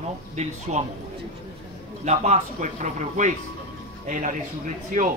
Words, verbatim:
del suo amore. La Pasqua è proprio questo, è la resurrezione.